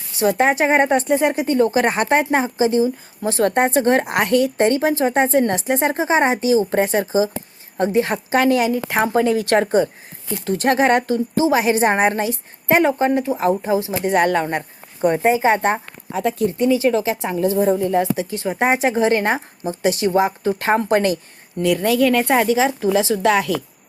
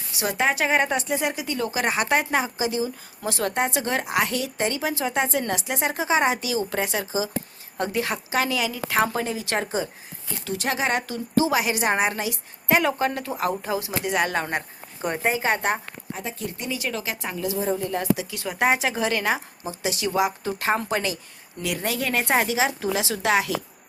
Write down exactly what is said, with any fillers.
स्वतःच्या घरात असल्यासारखं ती लोक राहतायत ना हक्क देऊन, मग स्वतःचं घर आहे तरी पण स्वतःचं नसल्यासारखं का राहते उपऱ्यासारखं? अगदी हक्काने आणि ठामपणे विचार कर की तुझ्या घरातून तू बाहेर जाणार नाहीस, त्या लोकांना तू आउट हाऊसमध्ये जायला लावणार. कळतंय का आता? आता कीर्तिनीच्या डोक्यात चांगलंच भरवलेलं असतं की स्वतःच्या घर आहे ना, मग तशी वाग तू ठामपणे. निर्णय घेण्याचा अधिकार तुला सुद्धा आहे.